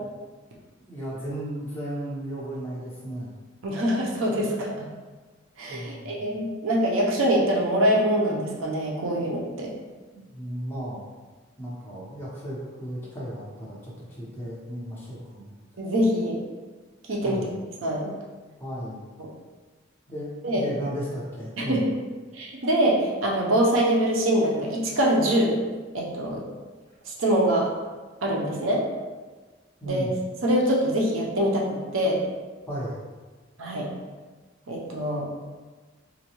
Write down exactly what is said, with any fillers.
いや、全然見覚えないですね。そうですか。えー、なんか役所に行ったらもらえるもんなんですかね、こういうのって。まあ、なんか役所行く機会があったらちょっと聞いてみましょうかね。ぜひ聞いてみてくはい。ださい。はい。で、で、で、何でしたっけ？うん。で、あの、防災レベル診断がいちからじゅう、えっと、質問があるんですね。で、うん。それをちょっとぜひやってみたくって、はい。はい。えっと、